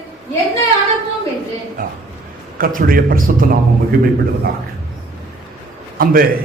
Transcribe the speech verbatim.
என்னை அனுப்பும் என்றேன். கர்த்தருடைய பரிசுத்த நாமம் மகிமைப்படுவதாக. அந்த